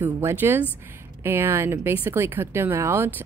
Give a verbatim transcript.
wedges and basically cooked them out